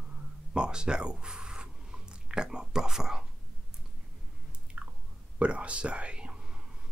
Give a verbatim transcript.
myself, and my brother, what I say.